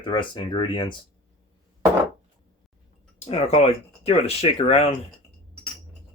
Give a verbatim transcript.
the rest of the ingredients. And I'll call it, give it a shake around.